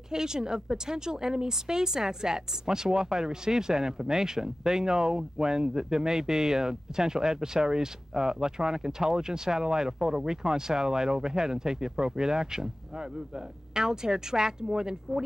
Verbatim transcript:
location of potential enemy space assets. Once the warfighter receives that information, they know when th there may be a potential adversary's uh, electronic intelligence satellite or photo recon satellite overhead and take the appropriate action. All right, move back. Altair tracked more than forty